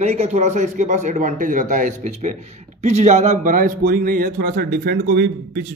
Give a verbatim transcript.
नहीं का थोड़ा सा इसके पास एडवांटेज रहता है इस पिच पे। पिच ज़्यादा बड़ा स्कोरिंग नहीं है, थोड़ा सा डिफेंड को भी पिच